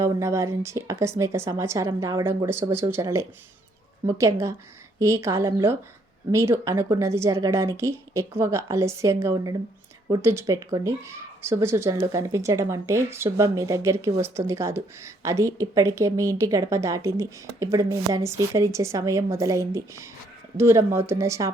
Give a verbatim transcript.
ఉన్న వారి నుంచి ఆకస్మిక సమాచారం రావడం కూడా శుభసూచనలే. ముఖ్యంగా ఈ కాలంలో మీరు అనుకున్నది జరగడానికి ఎక్కువగా ఆలస్యంగా ఉండడం గుర్తుంచుపెట్టుకోండి. శుభ సూచనలు కనిపించడం అంటే శుభం మీ దగ్గరికి వస్తుంది కాదు, అది ఇప్పటికే మీ ఇంటి గడప దాటింది. ఇప్పుడు మీరు దాన్ని స్వీకరించే సమయం మొదలైంది. దూరం అవుతున్న శాప